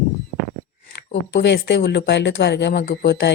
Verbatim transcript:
ఉప్పు వేస్తే ఉల్లిపాయలు త్వరగా మగ్గిపోతాయి.